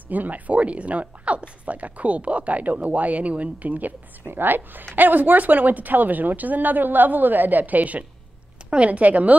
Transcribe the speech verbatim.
in my forties, and I went, wow, this is like a cool book. I don't know why anyone didn't give it to me, right? And it was worse when it went to television, which is another level of adaptation. We're going to take a movie